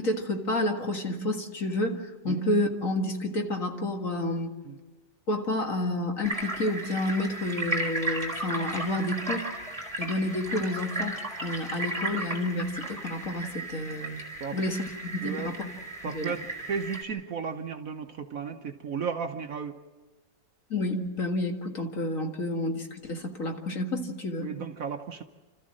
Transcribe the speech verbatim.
Peut-être pas la prochaine fois, si tu veux, on peut en discuter par rapport, euh, pourquoi pas, à impliquer ou bien mettre, euh, enfin, avoir des cours, et donner des cours aux enfants euh, à l'école et à l'université par rapport à cette, euh, Ça les sensibiliser par ouais, rapport à ça ce peut sujet-là. être très utile pour l'avenir de notre planète et pour leur avenir à eux. Oui, ben oui, écoute, on peut, on peut en discuter ça pour la prochaine fois si tu veux. Et donc, à la prochaine.